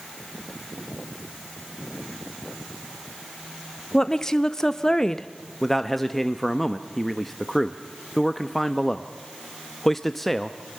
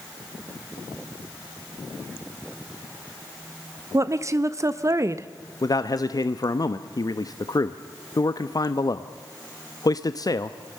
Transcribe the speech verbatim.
What makes you look so flurried? Without hesitating for a moment, he released the crew, who were confined below, hoisted sail,